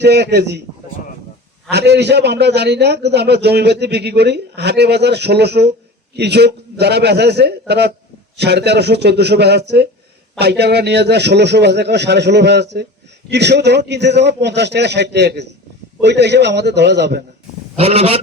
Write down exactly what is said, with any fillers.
টাকা কেজি। হাটের হিসাব আমরা জানি না, কিন্তু আমরা জমিবাতি বিক্রি করি। হাটে বাজার ষোলোশো, কৃষক যারা বেচাইছে তারা সাড়ে তেরোশো চোদ্দশো বেচাচ্ছে, পাইকাররা নিয়ে যায় ষোলোশো বেচা, কেউ সাড়ে ষোলো বেচাচ্ছে। কৃষক যখন কিনছে যখন পঞ্চাশ টাকা ষাট টাকা কেজি, ওইটা হিসাবে আমাদের ধরা যাবে না। ধন্যবাদ।